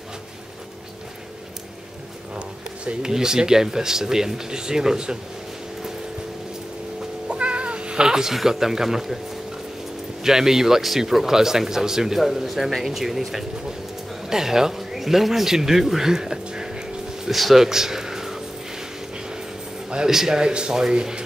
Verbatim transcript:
Oh, see, you see Game Fest at the end. Just zoom in, son. Focus, you've got them camera. Jamie, you were like super up close then because I was zoomed in. There's no Mountain Dew in these fences. What the hell? No Mountain Dew? This sucks. I hope we go outside.